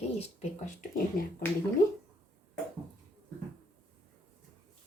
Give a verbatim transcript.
ಎಷ್ಟು ಬೇಕೋ ಅಷ್ಟು ಎಣ್ಣೆ ಹಾಕ್ಕೊಂಡಿದ್ದೀನಿ.